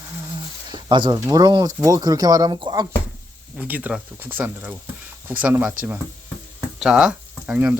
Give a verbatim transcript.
맞아. 뭐라고 뭐 그렇게 말하면 꼭 우기더라. 또 국산들하고. 국산은 맞지만. 자, 양념.